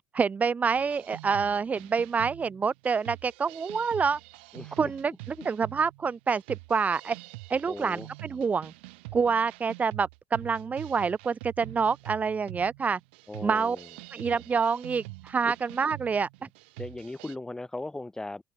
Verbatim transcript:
เห็นใบไม้ อ เอ่อ เห็นใบไม้ เห็นมดเดินน่ะ แกก็หัวเราะ คุณนึก นึกถึงสภาพคน แปดสิบ กว่า ไอ้ ไอ้โลู้กหลานก็โฮ เป็นห่วง กลัวแกจะแบบกำลังไม่ไหว แล้วกลัวแกจะน็อก อะไรอย่างเงี้ยค่ะ โอ้ เมา กว่าอีลำยองอีก ฮากันมากเลยอะ แต่อย่างงี้คุณลุงคนนั้นเขาก็คงจะ